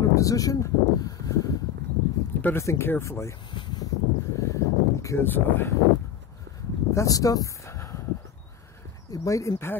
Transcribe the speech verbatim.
position. Better think carefully, because uh, that stuff, it might impact